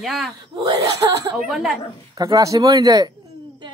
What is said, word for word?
Ya. Wala. Oh, wala. Kaklase mo hindi?